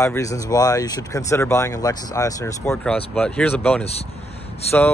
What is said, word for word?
Five reasons why you should consider buying a Lexus I S in your Sport Cross, but here's a bonus. So